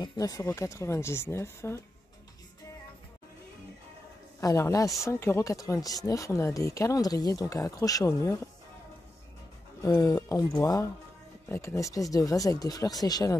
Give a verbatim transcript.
vingt-neuf euros quatre-vingt-dix-neuf. Alors là, à cinq euros quatre-vingt-dix-neuf, on a des calendriers donc à accrocher au mur euh, en bois avec une espèce de vase avec des fleurs séchées.